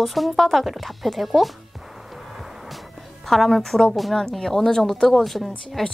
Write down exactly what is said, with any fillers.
손바닥을 이렇게 앞에 대고 바람을 불어보면 이게 어느 정도 뜨거워지는지 알